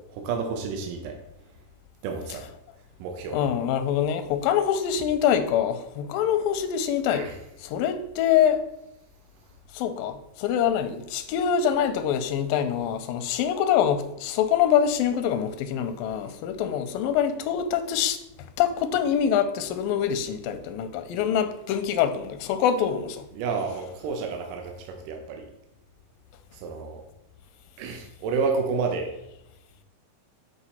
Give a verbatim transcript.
他の星で死にたいって思ってた目標。うん、なるほどね。他の星で死にたいか。他の星で死にたい。それってそうか。それは何？地球じゃないところで死にたいのは、その死ぬことが目そこの場で死ぬことが目的なのか、それともその場に到達したことに意味があってそれの上で死にたいみたいな、なんかいろんな分岐があると思うんだけど、そこはどう思うのさ。いや後者がなかなか近くて、やっぱりその俺はここまで